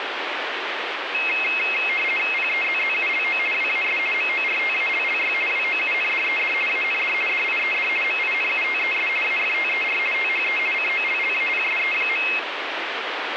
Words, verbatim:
(no speech)